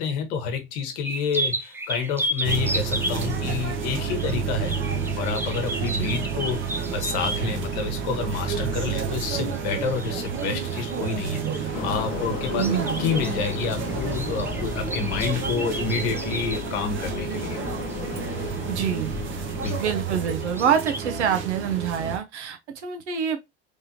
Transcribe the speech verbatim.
देखते हैं तो हर एक चीज़ के लिए काइंड ऑफ मैं ये कह सकता हूँ कि एक ही तरीका है और आप अगर अपनी ब्रीथ को अ, साथ लें मतलब इसको अगर मास्टर कर लें तो इससे बेटर और इससे बेस्ट चीज़ कोई नहीं है। आपके पास में की मिल जाएगी आपको तो आपको आपके माइंड को इमीडिएटली काम करने के लिए। जी, बिल्कुल, बिल्कुल। बहुत अच्छे से आपने समझाया। अच्छा मुझे ये